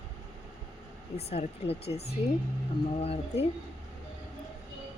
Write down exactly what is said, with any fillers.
ఈ సర్కిల్ వచ్చేసి అమ్మవారిది.